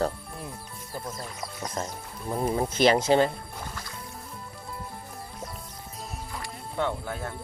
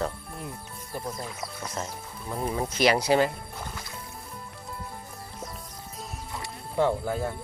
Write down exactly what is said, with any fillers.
อืมจะพอใส่พอใส่มันมันเคียงใช่ไหมเปล่าหลายอย่าง